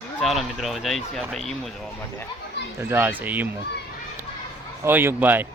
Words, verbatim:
ચાલો મિત્રો હવે જઈએ છીએ આપણે ઈમુ જોવા માટે. તો જો આ છે ઈમુ. ઓ યુગભાઈ